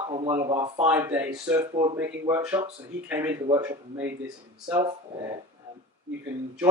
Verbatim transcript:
on one of our five-day surfboard making workshops. So he came into the workshop and made this himself. Um, you can join